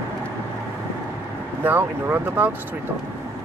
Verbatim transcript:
Now in the roundabout, straight on.